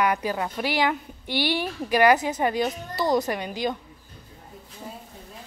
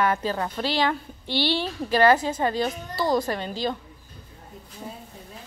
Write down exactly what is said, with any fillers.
a Tierra Fría y gracias a Dios todo se vendió.